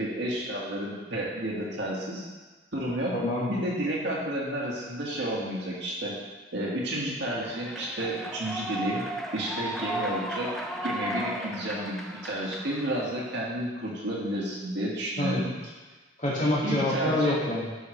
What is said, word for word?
eşyaların te- ya da telsiz durmuyor. Tamam. Bir de dilek haklarının arasında şey olmayacak işte. E, üçüncü tercihim işte üçüncü dileğim işte gemi olacak. Gemiyle gideceğim gibi bir tercih değil. Biraz da kendini kurtulabilirsin diye düşünüyorum. Kaçamak cevaplar yok yani.